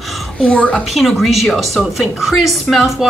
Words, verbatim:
or a Pinot Grigio. So think crisp, mouthwater.